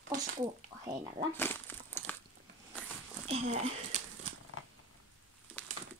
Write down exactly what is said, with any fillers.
oskuheinällä.